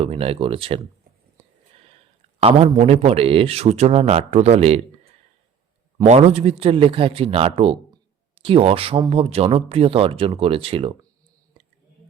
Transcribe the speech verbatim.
অভিনয় করেছেন। আমার মনে পড়ে সূচনা নাট্যদলের মনোজ মিত্রের লেখা একটি নাটক কি অসম্ভব জনপ্রিয়তা অর্জন করেছিল।